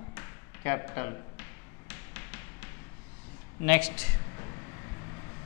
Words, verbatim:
capital. Next,